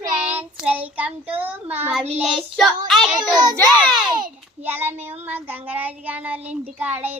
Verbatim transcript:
Friends welcome to మా village show A to Z. ఇలా మేము మా గంగరాజు గారి వాళ్ళ ఇంటికి ఆడ